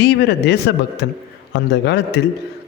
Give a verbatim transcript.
தீவிர தேசபக்தன். அந்த காலத்தில்